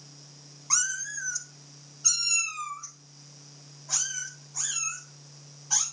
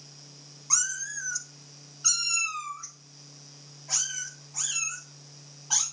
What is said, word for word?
(no speech)